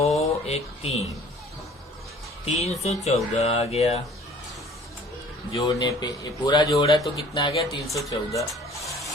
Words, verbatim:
दो एक तीन, तीन सौ चौदह आ गया जोड़ने पे। ये पूरा जोड़ा तो कितना आ गया? तीन सौ चौदह।